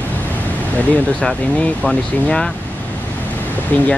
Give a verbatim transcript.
Jadi untuk saat ini kondisinya ketinggian